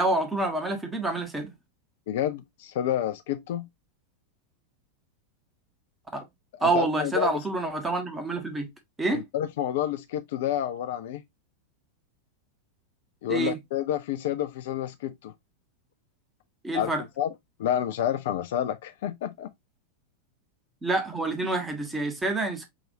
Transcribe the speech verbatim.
او على طول انا بعملها في البيت بعملها ساده. بجد ساده سكتو؟ اه انت آه عارف والله ساده موضوع على طول، وانا طبعا بعملها في البيت. ايه عارف موضوع السكتو ده عباره عن ايه؟ يقول لك ايه ساده في ساده وفي ساده سكتو. ايه عارف الفرق؟ مثال؟ لا انا مش عارف، انا بسالك. لا هو الاثنين واحد، بس هي الساده يعني